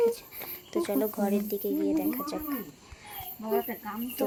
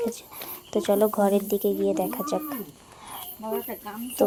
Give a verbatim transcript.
ঠিক আছে, তো চলো ঘরের দিকে গিয়ে দেখা যাক। তো